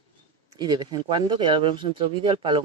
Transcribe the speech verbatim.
Y de vez en cuando, que ya lo veremos en otro vídeo, al palomo.